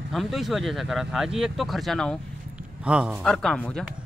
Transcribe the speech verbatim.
हम तो इस वजह से करा था जी, एक तो खर्चा ना हो, हाँ हाँ, और काम हो जा।